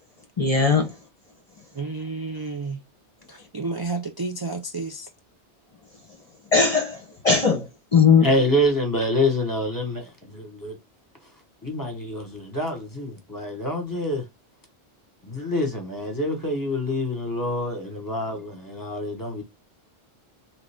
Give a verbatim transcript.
Yeah. Mm, you might have to detox this. Mm-hmm. Hey, listen, but listen though, let me, you might need to go to the doctor too. Like, don't just, just listen, man. Just because you believe in the Lord and the Bible and all that, don't be